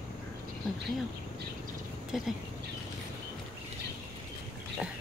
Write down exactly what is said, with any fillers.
Bạn thấy không? Chết đây.